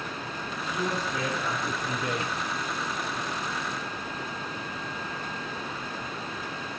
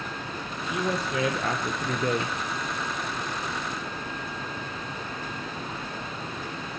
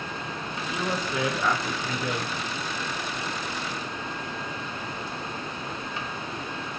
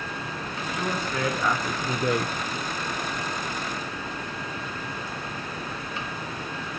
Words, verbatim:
What's red apple to the goat?